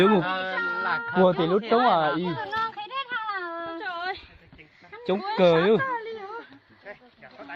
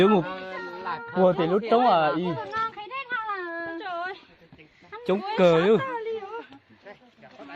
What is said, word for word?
Một mùa thì lúc trống à y chống cờ luôn.